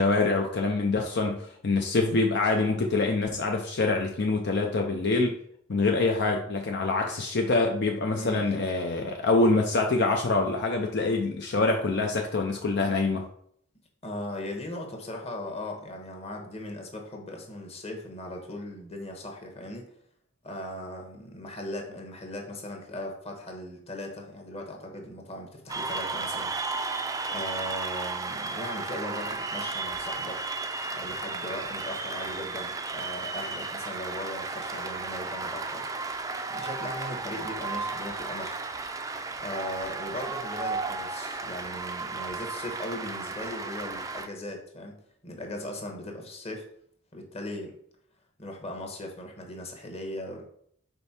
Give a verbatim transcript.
الشوارع والكلام من ده، خصوصا ان الصيف بيبقى عادي ممكن تلاقي الناس قاعده في الشارع الاثنين وثلاثه بالليل من غير اي حاجه. لكن على عكس الشتاء بيبقى مثلا آه، اول ما الساعه تيجي عشرة ولا حاجه بتلاقي الشوارع كلها ساكته والناس كلها نايمه. اه هي دي نقطة بصراحة، اه يعني انا معاك، دي من اسباب حبي اصلا للصيف، ان على طول الدنيا صاحية فاهمني. آه محلات المحلات مثلا تلاقيها فاتحة التلاتة، يعني دلوقتي اعتقد المطاعم بتفتح التلاتة مثلا. آه يعني تقدر برضه تتمشى مع صاحبك لحد وقت متأخر عادي جدا. آه أهلك مثلا لو بره متخش عليهم إن هو يبقى متأخر، بشكل عام الطريق بيبقى ماشي، الدنيا بتبقى ماشية. آه وبرضه خلي بالك خالص، يعني مميزات الصيف قوي بالنسبة لي هي الأجازات، فاهم؟ إن الأجازة أصلا بتبقى في الصيف، فبالتالي نروح بقى مصيف، نروح مدينة ساحلية،